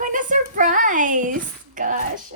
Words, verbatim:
What a surprise! Gosh.